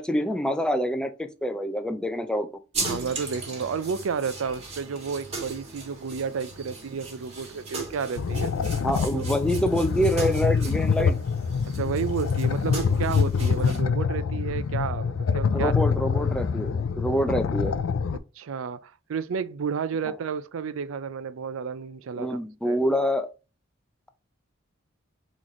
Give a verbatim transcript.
Series में मजा आ जाएगा नेटफ्लिक्स पे भाई, अगर देखना चाहो तो। हाँ मैं तो देखूंगा। और वो क्या रहता है उस पे, जो वो एक बड़ी सी जो गुड़िया टाइप की रहती है या फिर रोबोट रहती है, वो क्या रहती है? हाँ वही तो बोलती है रेड रेड ग्रीन लाइट। अच्छा वही बोलती है, मतलब वो क्या होती है, मतलब रोबोट रहती है क्या? मतलब क्या रोबोट रोबोट रहती है, रोबोट रहती है। अच्छा फिर उसमें एक बूढ़ा जो रहता है उसका भी देखा था मैंने, बहुत ज्यादा मीम चला था। बूढ़ा